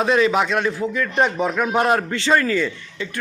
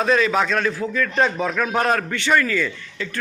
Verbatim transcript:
আমাদের এই বাকেরহালি ফকির ট্রাক বরকান ভাড়ার বিষয় নিয়ে একটু